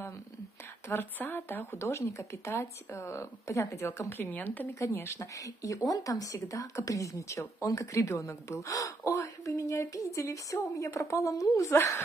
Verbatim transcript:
творца, да, художника питать, э, понятное дело, комплиментами, конечно. И он там всегда капризничал, он как ребенок был. Ой, вы меня обидели, все, у меня пропала муза.